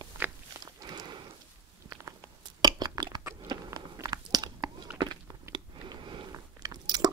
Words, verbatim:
(no speech)